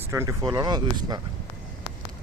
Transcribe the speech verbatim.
Twenty ఫోర్లోనో చూసిన.